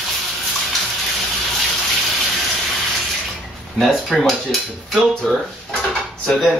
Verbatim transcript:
And that's pretty much it for the filter. So then